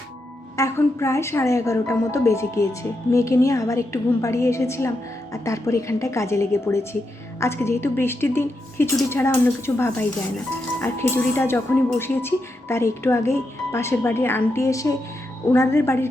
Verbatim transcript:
এখন প্রায় সাড়ে এগারোটা মতো বেজে গিয়েছে। মেয়েকে নিয়ে আবার একটু ঘুম পাড়িয়ে এসেছিলাম আর তারপর এখানটায় কাজে লেগে পড়েছি। আজকে যেহেতু বৃষ্টির দিন, খিচুড়ি ছাড়া অন্য কিছু ভাবাই যায় না। আর খিচুড়িটা যখনই বসিয়েছি তার একটু আগেই পাশের বাড়ির আন্টি এসে ওনাদের বাড়ির